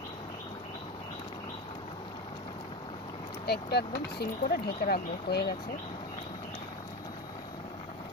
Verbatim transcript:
একটু একদম সিল করে ঢেকে রাখবো। হয়ে গেছে।